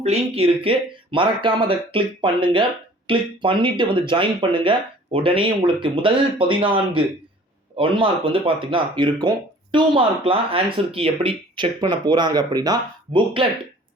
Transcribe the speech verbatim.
Link இருக்கு, மறக்காம அதை கிளிக் பண்ணுங்க. கிளிக் பண்ணிட்டு வந்து ஜாயின் பண்ணுங்க. உடனே உங்களுக்கு முதல் பதினான்கு ஒன் மார்க் வந்து பார்த்தீங்கன்னா இருக்கும். டூ மார்க்லாம் ஆன்சர் கீ எப்படி செக் பண்ண போறாங்க அப்படின்னா புக்லெட்